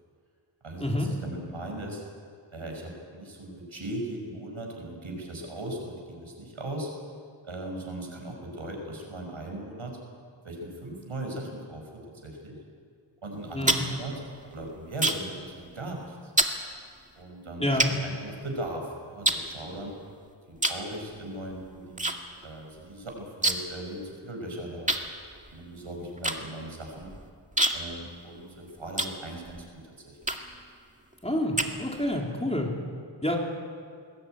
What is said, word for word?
Also, was ich Mhm. damit meine ist, äh, ich habe nicht so 'n Budget jeden Monat und dann gebe ich das aus oder ich gebe es nicht aus, ähm, sondern es kann auch bedeuten, dass ich mal in einem Monat vielleicht mir fünf neue Sachen kaufe tatsächlich und in 'nem anderen Mhm. Monat oder mehrere Monate gar nichts. Und dann ist Ja. das einfach nach Bedarf. Also, ich schaue dann: „Okay, brauche ich den neuen Pulli? Äh, sind die Socken vielleicht äh, sind zu viele Löcher da?“ Und dann besorge ich mir halt die neuen Sachen, ähm, und, äh, fahre damit eigentlich ganz gut tatsächlich. Ah, okay, cool. Ja.